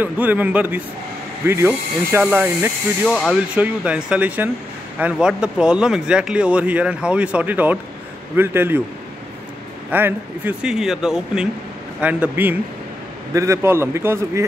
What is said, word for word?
Do remember this video. Inshallah, in next video I will show you the installation and what the problem exactly over here and how we sort it out. Will tell you. And if you see here the opening and the beam, there is a problem because we